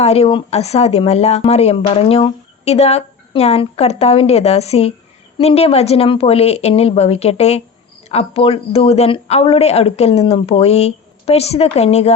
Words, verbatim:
കാര്യവും അസാധ്യമല്ല. മറിയം പറഞ്ഞു, ഇതാ ഞാൻ കർത്താവിൻ്റെ ദാസി, നിന്റെ വചനം പോലെ എന്നിൽ ഭവിക്കട്ടെ. അപ്പോൾ ദൂതൻ അവളുടെ അടുക്കൽ നിന്നും പോയി. പരിശുദ്ധ കന്യക